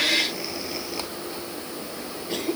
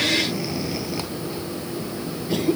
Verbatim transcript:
(no speech)